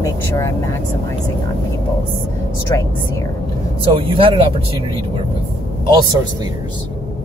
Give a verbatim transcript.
make sure I'm maximizing on people's strengths here. So you've had an opportunity to work with all sorts of leaders.